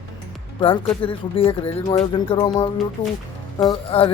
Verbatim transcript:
પ્રાંત કચેરી સુધી એક રેલીનું આયોજન કરવામાં આવ્યું હતું. આ